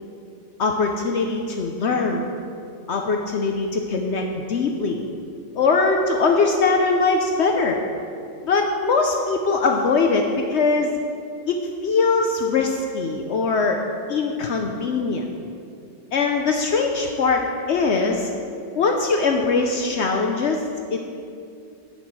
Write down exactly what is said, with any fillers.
opportunity to learn, opportunity to connect deeply, or to understand our lives better. But most people avoid it because it feels risky or inconvenient. And the strange part is, once you embrace challenges, it